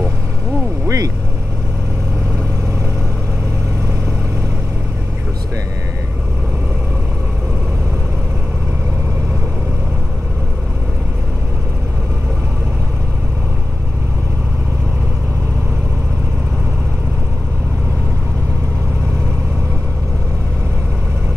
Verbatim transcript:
Ooh-wee. Interesting.